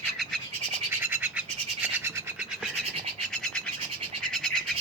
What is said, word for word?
(no speech)